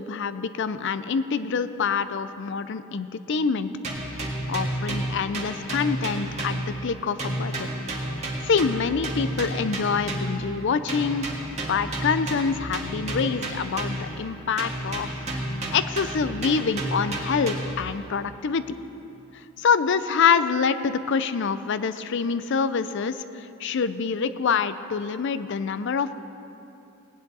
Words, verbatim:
have become an integral part of modern entertainment, offering endless content at the click of a button. See, many people enjoy binge watching, but concerns have been raised about the impact of excessive viewing on health and productivity. So, this has led to the question of whether streaming services should be required to limit the number of